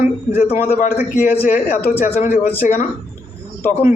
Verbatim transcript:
যে তোমাদের বাড়িতে কী হয়েছে, এত চেঁচামেচি হচ্ছে কেন, তখন